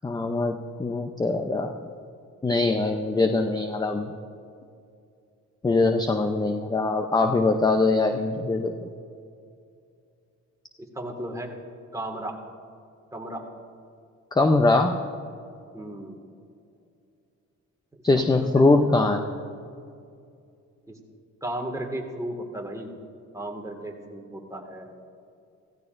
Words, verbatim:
हाँ मैं मैं तो यार नहीं भाई, मुझे तो नहीं आ रहा। मुझे तो समझ नहीं आ रहा, आप, आप ही बता दो या हिंट दे दो कोई। इसका मतलब है कामरा। कमरा। कमरा? हम्म। तो इसका इसमें मतलब से फ्रूट कहाँ है? इस काम करके एक फ्रूट होता है भाई। काम करके एक फ्रूट होता है।